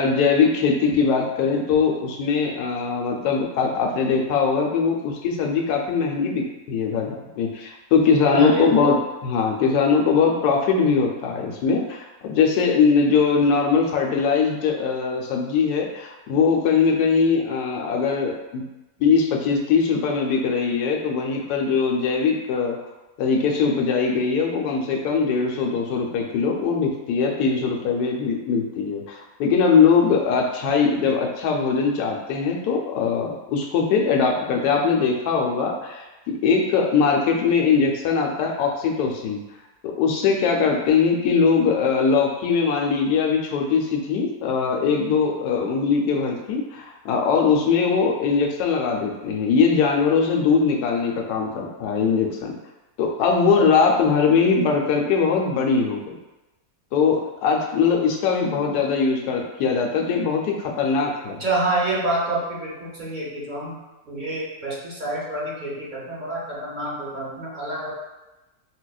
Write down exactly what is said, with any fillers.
जैविक खेती की बात करें तो उसमें अ, मतलब आप- आपने देखा होगा कि वो उसकी सब्जी काफी महंगी बिकती है बाजार में। तो किसानों को बहुत, हाँ, किसानों को बहुत प्रॉफिट भी होता है इसमें। अब जैसे न- जो नॉर्मल फर्टिलाइज्ड सब्जी है वो कहीं ना कहीं अ, अगर बीस पच्चीस तीस रुपए में बिक रही है, तो वहीं पर जो जैविक अ, तरीके से उपजाई गई है वो कम से कम डेढ़ सौ दो सौ रुपए किलो वो बिकती है, तीन सौ रुपए में भी मिलती है। लेकिन अब लोग अच्छाई जब अच्छा भोजन चाहते हैं तो अ, उसको फिर अडॉप्ट करते हैं। आपने देखा होगा कि एक मार्केट में इंजेक्शन आता है ऑक्सीटोसिन। तो उससे क्या करते हैं कि लोग अ, लौकी में मान लीजिए अभी छोटी सी थी, अ, एक दो अ, उंगली के भर की, अ, और उसमें वो इंजेक्शन लगा देते हैं। ये जानवरों से दूध निकालने का काम करता है इंजेक्शन। तो अब वो रात भर में ही बढ़ करके बहुत बड़ी हो गई। तो आज मतलब इसका भी बहुत ज्यादा यूज कर किया जाता है, तो ये बहुत ही खतरनाक है। अच्छा, हाँ, ये बात तो आपकी बिल्कुल सही है कि जो हम ये पेस्टिसाइड्स वाली खेती करते हैं बड़ा खतरनाक होता है, उसमें अलग